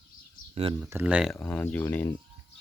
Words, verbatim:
เงินมาทันแล้วอยู่ใน